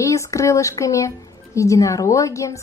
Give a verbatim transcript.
с крылышками, единороги